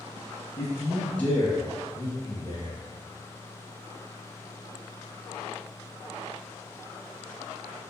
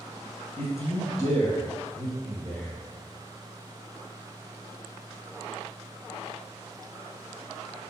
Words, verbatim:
If you dare meet me there,